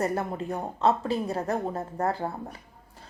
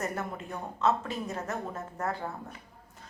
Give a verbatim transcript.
செல்ல முடியும் அப்படிங்கிறத உணர்ந்தார் ராமர்.